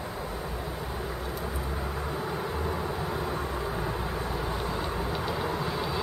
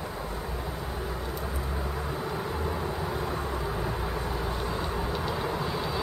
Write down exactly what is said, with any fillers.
(no speech)